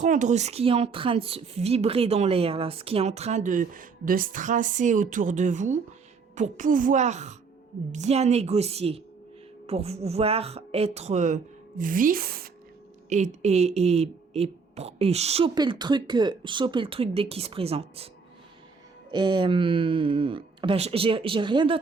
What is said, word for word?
prendre ce qui est en train de vibrer dans l'air, là, ce qui est en train de, de se tracer autour de vous, pour pouvoir bien négocier, pour pouvoir être vif et, et, et, et, et choper le truc, choper le truc dès qu'il se présente. Et, ben, j'ai rien d'autre